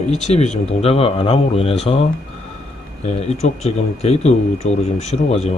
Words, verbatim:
이 칩이 지금 동작을 안 함으로 인해서 예, 이쪽 지금 게이트 쪽으로 좀 시로가 지금